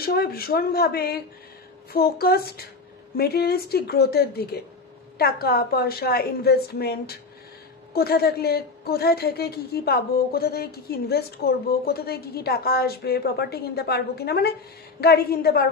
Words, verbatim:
সময় ভীষণভাবে focused materialistic গ্রোথের দিকে, টাকা পয়সা, ইনভেস্টমেন্ট, কোথা থাকলে কোথায় থেকে কি কি পাবো, কোথা থেকে কি কি ইনভেস্ট করব, কোথা থেকে কি কি টাকা আসবে, প্রপার্টি কিনতে পারবো কিনা, মানে গাড়ি কিনতে পারবো